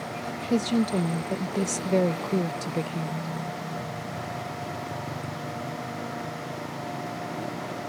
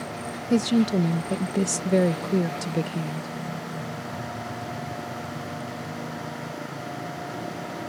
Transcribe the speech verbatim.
He's gentleman, but this very queer to begin.